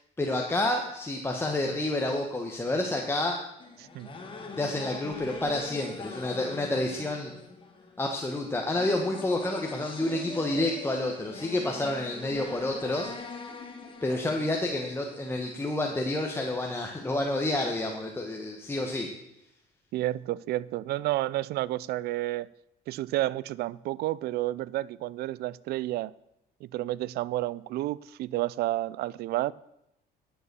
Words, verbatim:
Pero acá, si pasás de River a Boca o viceversa, acá te hacen la cruz, pero para siempre. Es una, una tradición absoluta. Han habido muy pocos casos que pasaron de un equipo directo al otro. Sí que pasaron en el medio por otros, pero ya olvídate que en el, en el club anterior ya lo van a, lo van a odiar, digamos, sí o sí. Cierto, cierto. No, no, no es una cosa que, que suceda mucho tampoco, pero es verdad que cuando eres la estrella y prometes amor a un club y te vas a, al rival,